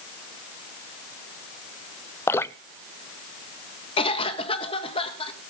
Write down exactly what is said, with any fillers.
(no speech)